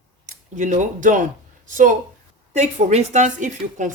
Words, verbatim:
you know done. So take for instance, if you confirm